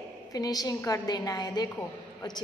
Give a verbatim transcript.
Finishing कर देना है। देखो अच्छी